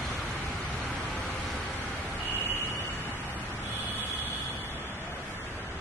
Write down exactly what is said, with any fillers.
(no speech)